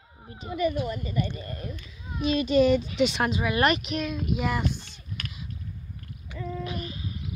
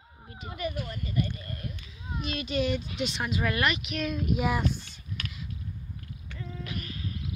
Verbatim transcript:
You did. What other one did I do? You did. This sounds really like you. Yes.